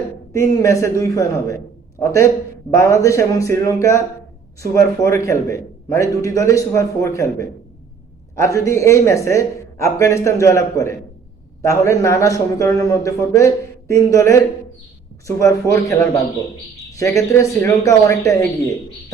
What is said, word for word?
তিন ম্যাচে দুই পয়েন্ট হবে। অতএব বাংলাদেশ এবং শ্রীলঙ্কা সুপার ফোরে খেলবে, মানে দুটি দলই সুপার ফোর খেলবে। আর যদি এই ম্যাচে আফগানিস্তান জয়লাভ করে তাহলে নানা সমীকরণের মধ্যে পড়বে তিন দলের সুপার ফোর খেলার ভাগ্য। সেক্ষেত্রে শ্রীলঙ্কা অনেকটা এগিয়ে।